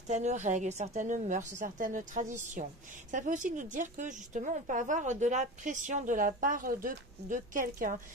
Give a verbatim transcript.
certaines règles, certaines mœurs, certaines traditions. Ça peut aussi nous dire que justement on peut avoir de la pression de la part de, de quelqu'un.